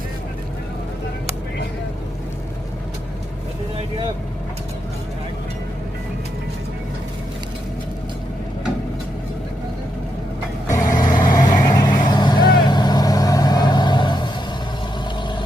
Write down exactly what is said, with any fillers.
(no speech)